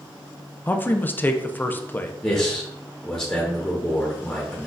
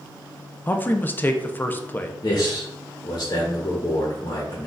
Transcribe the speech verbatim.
Humphrey must take the first plate. This was then the reward of my penance.